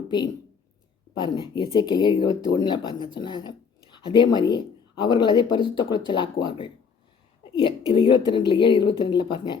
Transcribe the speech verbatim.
கொடுப்பேன். பாருங்கள், எசேக்கியேல் ஏழு இருபத்தி ஒன்றில் பாருங்கள் சொன்னாங்க. அதே மாதிரி அவர்கள் அதை பரிசுத்த குலைச்சலாக்குவார்கள். இது இருபத்தி ரெண்டில் ஏழு இருபத்தி ரெண்டில் பாருங்கள்,